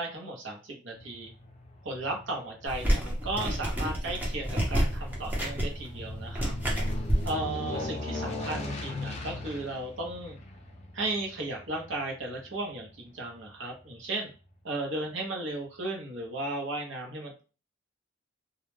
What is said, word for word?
ได้ทั้งหมดสามสิบนาทีผลลัพธ์ต่อหัวใจเนี่ยมันก็สามารถใกล้เคียงกับการทำต่อเนื่องได้ทีเดียวนะครับเอ่อสิ่งที่สำคัญจริงๆอะก็คือเราต้องให้ขยับร่างกายแต่ละช่วงอย่างจริงจังอะครับอย่างเช่นเอ่อเดินให้มันเร็วขึ้นหรือว่าว่ายน้ำให้มัน